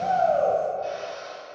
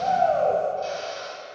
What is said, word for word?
(no speech)